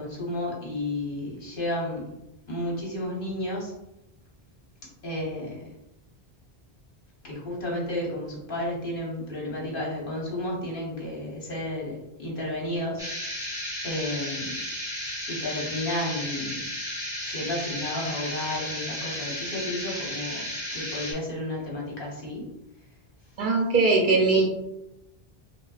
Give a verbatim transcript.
consumo y llegan muchísimos niños eh, que justamente como sus padres tienen problemáticas de consumo, tienen que ser intervenidos eh, y terminan siendo asignados a hogares y esas cosas. Entonces pienso como que podría ser una temática así. Ah, ok, qué lindo.